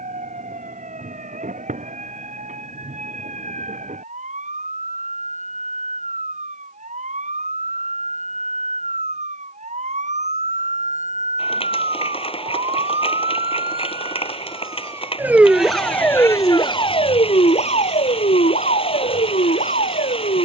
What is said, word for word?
(no speech)